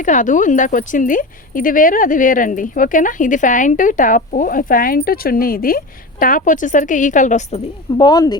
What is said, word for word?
కాదు, ఇందాక వచ్చింది ఇది వేరు అది వేరండి, ఓకేనా. ఇది ప్యాంటు టాపు, ప్యాంటు చున్నీ, ఇది టాప్ వచ్చేసరికి ఈ కలర్ వస్తుంది, బాగుంది.